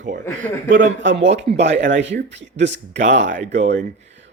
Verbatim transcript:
core. But I'm, I'm walking by and I hear pe- this guy going,